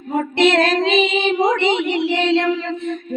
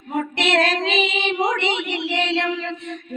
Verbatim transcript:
മുട്ടിറങ്ങി മുടിയില്ലേലും